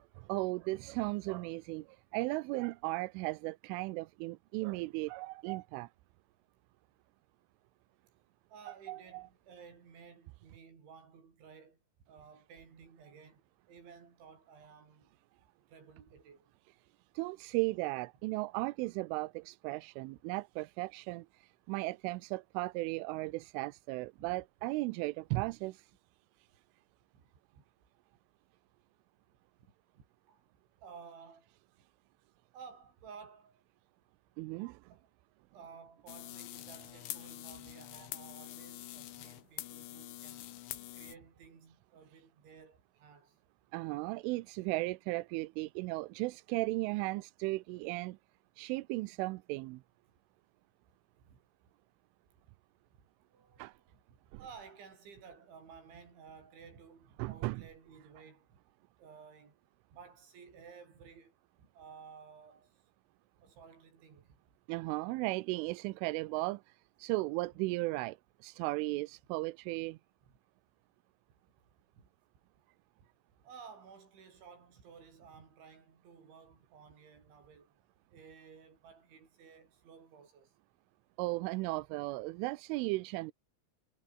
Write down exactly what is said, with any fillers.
Oh, that sounds amazing. I love when art has that kind of Im- immediate impact. Uh, it did. It made me want to try uh, painting again. Even thought I am trouble at it. Don't say that. You know, art is about expression, not perfection. My attempts at pottery are a disaster, but I enjoy the process. Uh, uh, but Mm-hmm. uh, pottery, that's a cool hobby. I have always admired people who can create things uh, with their hands. Uh-huh. It's very therapeutic, you know, just getting your hands dirty and shaping something. Uh, I can see that uh, my main uh, creative outlet is writing, but see every uh, s- solitary thing. Uh-huh. Writing is incredible. So, what do you write? Stories, poetry? Uh, mostly short stories. I'm trying to work on a novel, uh, but it's a slow process. Oh, a novel. That's a huge